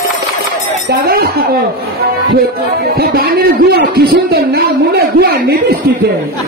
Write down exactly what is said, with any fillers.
দাদা ও বানের গুয়া কি সুন্দর না মনে গুয়া নিবিষ্টিতে